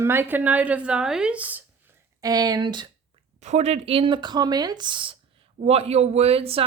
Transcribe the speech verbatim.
Make a note of those and put it in the comments what your words